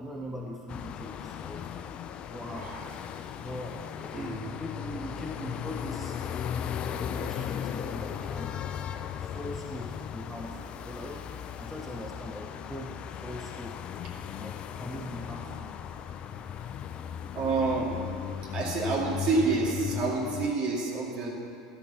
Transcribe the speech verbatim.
I don't remember those two details. Wow. Wow. People came in all this full school you have, you know, I'm trying to understand like whole full school. How many you have? Um I say I would say yes. I would say yes, obviously.